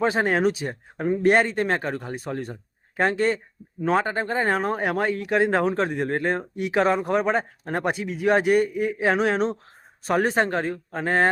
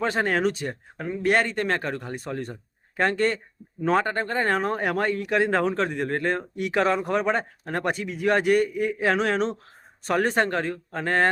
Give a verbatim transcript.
પડશે ને એનું જ છે. અને બે રીતે મેં કર્યું ખાલી સોલ્યુશન, કારણ કે નોટ અટેમ્પ કરે ને એનો એમાં ઈ કરીને રાઉન્ડ કરી દીધેલું, એટલે ઈ કરવાનું ખબર પડે. અને પછી બીજી વાર જે એનું એનું સોલ્યુશન કર્યું અને